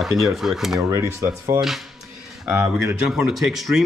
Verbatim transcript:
And yeah, it's working there already, so that's fine. Uh, we're gonna jump on to TechStream.